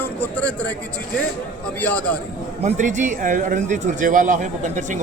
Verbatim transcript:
उनको तरह तरह की चीजें अब याद आ रही। मंत्री जी रणदीप सुरजेवाला है, भूपेंद्र सिंह